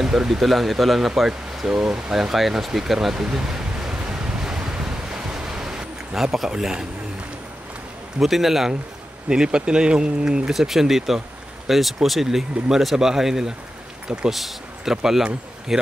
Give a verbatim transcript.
Pero dito lang, ito lang na part. So, kayang-kaya ng speaker natin. Napakaulan. Buti na lang, nilipat nila yung reception dito. Kasi supposedly, dumara sa bahay nila. Tapos, trapal lang. Hirap